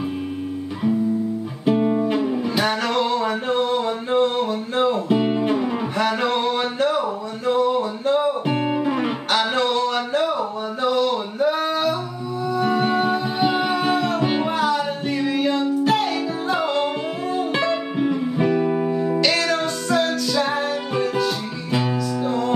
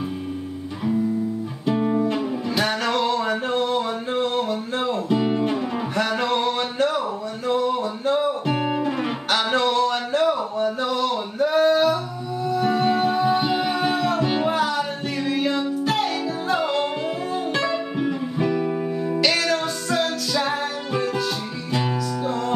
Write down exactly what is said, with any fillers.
And I know, I know, I know, I know, I know, I know, I know, I know, I know, I know, I know, I know how to leave a young thing alone. Ain't no sunshine when she's gone.